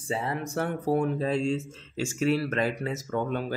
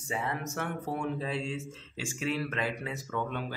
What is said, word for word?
Samsung phone guys, is screen brightness problem guys.